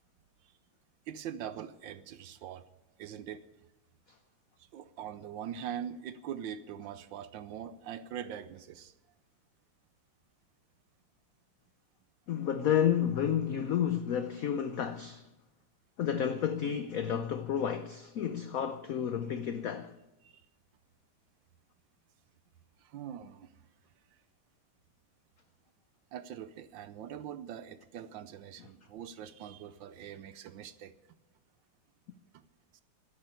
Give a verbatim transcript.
It's a double edged sword, isn't it? So, on the one hand, it could lead to much faster, more accurate diagnosis. But then, when you lose that human touch, that empathy a doctor provides, it's hard to replicate that. Hmm. Absolutely. And what about the ethical consideration? Who's responsible for A I makes a mistake?